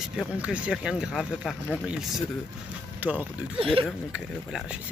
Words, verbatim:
Espérons que c'est rien de grave, apparemment il se tord de douleur, donc euh, voilà, je sais